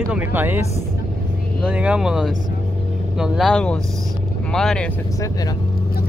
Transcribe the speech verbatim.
En mi país no llegamos los, los lagos, mares, etcétera.